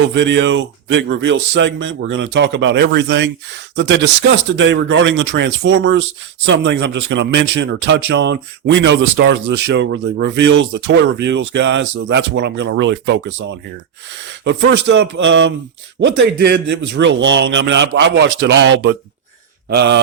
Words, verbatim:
video big reveal segment. We're going to talk about everything that they discussed today regarding the Transformers. Some things I'm just going to mention or touch on. We know the stars of this show were the reveals, the toy reveals, guys, so that's what I'm going to really focus on here. But first up, um, what they did, it was real long. I mean, I, I watched it all, but uh